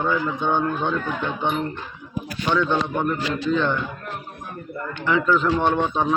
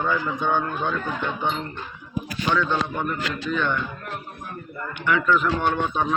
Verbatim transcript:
ਸਾਰੇ ਨਗਰਾਂ ਨੂੰ ਸਾਰੇ ਪੰਚਾਇਤਾਂ ਨੂੰ ਸਾਰੇ ਦਲਾਂ ਨੂੰ ਬੇਨਤੀ ਹੈ ਐਂਟਰ ਸੇ ਮਾਲਵਾ ਕਰਨਾ